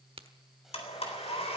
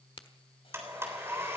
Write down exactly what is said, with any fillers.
(no speech)